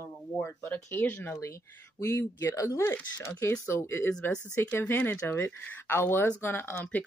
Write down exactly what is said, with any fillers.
reward, but occasionally we get a glitch. Okay, so it is best to take advantage of it. I was gonna um pick